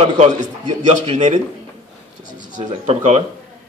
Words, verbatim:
Because it's deoxygenated, so it's like purple color.